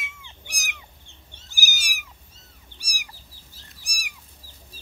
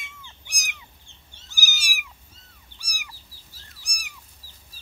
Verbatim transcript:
(no speech)